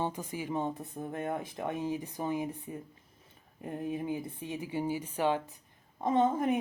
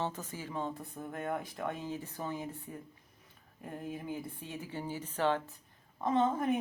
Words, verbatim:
altısı yirmi altısı veya işte ayın yedisi on yedisi yirmi yedisi yedi gün yedi saat. Ama hani